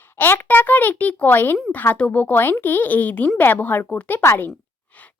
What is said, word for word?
এক টাকার একটি কয়েন ধাতব কয়েনকে এই দিন ব্যবহার করতে পারেন।